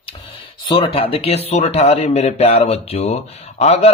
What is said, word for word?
सुरठा, देखिए सुरठा रे मेरे प्यार बच्चों, अगर